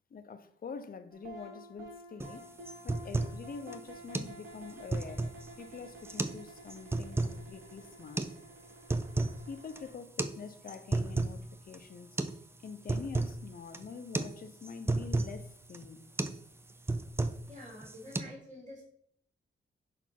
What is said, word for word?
Like, of course, luxury watches will stay, but everyday watches might become rare. People are switching to something completely smart. People prefer fitness tracking and notifications. In ten years, normal watches might be less seen. Yeah, even I feel this